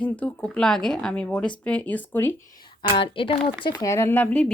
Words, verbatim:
কিন্তু খুব লাগে, আমি বডি স্প্রে ইউজ করি। আর এটা হচ্ছে ফেয়ার অ্যান্ড লাভলি